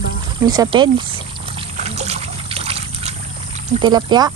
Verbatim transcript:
Yung sa peds. Yung tilapia.